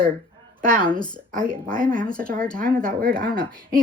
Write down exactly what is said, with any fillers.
or bounds. I why am I having such a hard time with that word? I don't know. Anyway,